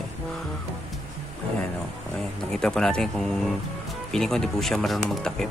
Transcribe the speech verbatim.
Ayan o. Ayan, nakita po natin kung feeling ko hindi po siya marunong magtakip.